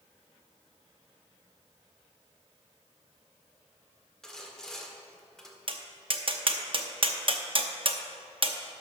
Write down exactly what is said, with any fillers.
(no speech)